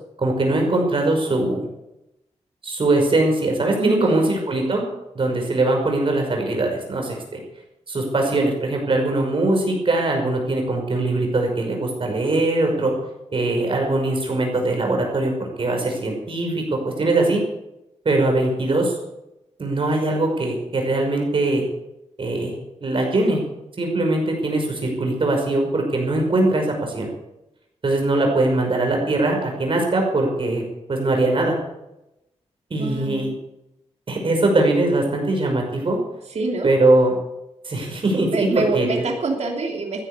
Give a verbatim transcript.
como que no ha encontrado su su esencia, ¿sabes? Tiene como un circulito donde se le van poniendo las habilidades, no sé, este, sus pasiones, por ejemplo, alguno música, alguno tiene como que un librito de que le gusta leer, otro, eh, algún instrumento de laboratorio porque va a ser científico, cuestiones así, pero a veintidós no hay algo que que realmente, eh, la llene, simplemente tiene su circulito vacío porque no encuentra esa pasión. Entonces no la pueden mandar a la tierra a que nazca porque, pues, no haría nada. Ujú. Y eso también es bastante llamativo, Sí, ¿no? pero sí, Me sí, me me porque estás contando y y me